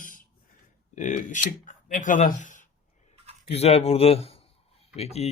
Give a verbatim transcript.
Işık ne kadar güzel burada. Peki.